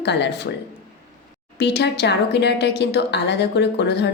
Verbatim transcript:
Colourful. পিঠার চারো কিনারটায় কিন্তু আলাদা করে কোনো ধরনের